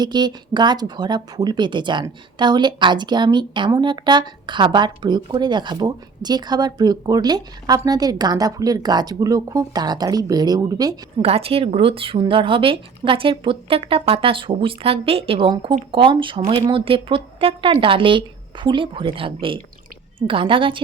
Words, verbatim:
থেকে গাছ ভরা ফুল পেতে চান তাহলে আজকে আমি এমন একটা খাবার প্রয়োগ করে দেখাবো যে খাবার প্রয়োগ করলে আপনাদের গাঁদা ফুলের গাছগুলো খুব তাড়াতাড়ি বেড়ে উঠবে, গাছের গ্রোথ সুন্দর হবে, গাছের প্রত্যেকটা পাতা সবুজ থাকবে এবং খুব কম সময়ের মধ্যে প্রত্যেকটা ডালে ফুলে ভরে থাকবে। গাঁদা গাছের